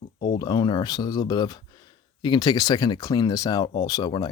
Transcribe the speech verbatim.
old owner, so there's a little bit of, you can take a second to clean this out also. We're not